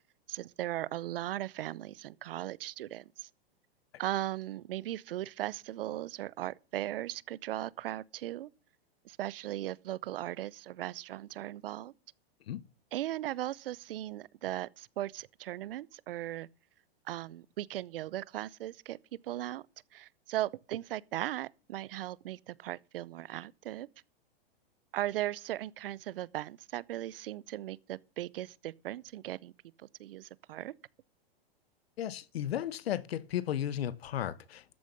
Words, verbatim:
since there are a lot of families and college students. Um, maybe food festivals or art fairs could draw a crowd too, especially if local artists or restaurants are involved. Mhm. And I've also seen that sports tournaments or um, weekend yoga classes get people out. So things like that might help make the park feel more active. Are there certain kinds of events that really seem to make the biggest difference in getting people to use a park? Yes, events that get people using a park